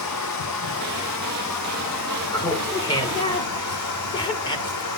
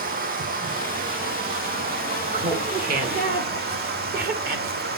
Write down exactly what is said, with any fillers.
Coke can.